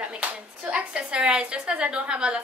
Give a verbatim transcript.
That makes sense. To accessorize, just because I don't have a lot